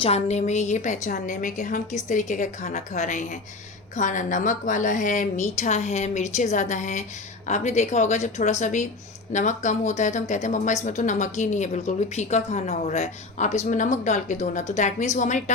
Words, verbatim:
जानने में, ये पहचानने में कि हम किस तरीके का खाना खा रहे हैं। खाना नमक वाला है, मीठा है, मिर्चें ज़्यादा हैं। आपने देखा होगा जब थोड़ा सा भी नमक कम होता है तो हम कहते हैं मम्मा इसमें तो नमक ही नहीं है, बिल्कुल भी फीका खाना हो रहा है, आप इसमें नमक डाल के दो ना। तो दैट मीन्स वो हमारी